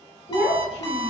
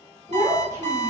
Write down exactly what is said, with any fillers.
Welcome.